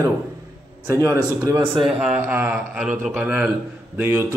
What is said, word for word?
Señores, suscríbanse a, a, a nuestro canal de YouTube.